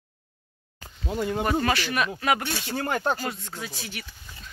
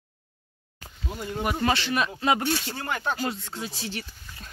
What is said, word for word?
Вот машина на брюхе, можно сказать, сидит.